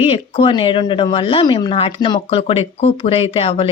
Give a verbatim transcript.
ఎక్కువ నీడ ఉండడం వల్ల మేము నాటిన మొక్కలు కూడా ఎక్కువ పూర అయితే అవ్వలేదు.